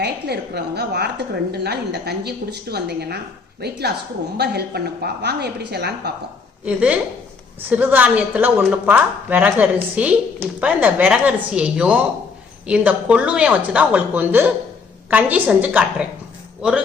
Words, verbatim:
டயட்டில் இருக்கிறவங்க வாரத்துக்கு ரெண்டு நாள் இந்த கஞ்சி குடிச்சிட்டு வந்தீங்கன்னா வெயிட் லாஸ்க்கு ரொம்ப ஹெல்ப் பண்ணுப்பா. வாங்க எப்படி செய்யலான்னு பார்ப்போம். இது சிறுதானியத்தில் ஒன்றுப்பா, விறகரிசி. இப்போ இந்த விறகரிசியையும் இந்த கொள்ளுவையும் வச்சு தான் உங்களுக்கு வந்து கஞ்சி செஞ்சு காட்டுறேன். ஒரு